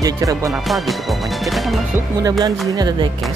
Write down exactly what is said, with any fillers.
ya Cirebon apa gitu pokoknya. Kita akan masuk, mudah-mudahan di sini ada diecast.